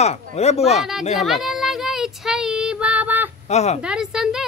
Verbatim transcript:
अरे बुआ नहीं हल्ला लगे छै बाबा दर्शन दे